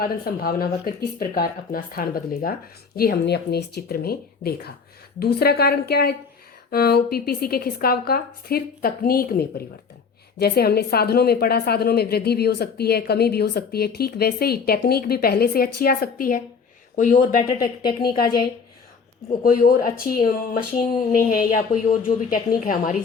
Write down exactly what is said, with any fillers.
उत्पादन संभावना वक्र किस प्रकार अपना स्थान बदलेगा, ये हमने अपने इस चित्र में देखा। दूसरा कारण क्या है पीपीसी के खिसकाव का? स्थिर तकनीक में परिवर्तन। जैसे हमने साधनों में पढ़ा, साधनों में वृद्धि भी हो सकती है, कमी भी हो सकती है, ठीक वैसे ही टेक्निक भी पहले से अच्छी आ सकती है, कोई और बेटर टेक्निक आ जाए, कोई और अच्छी मशीनें हैं या कोई और जो भी टेक्निक है हमारी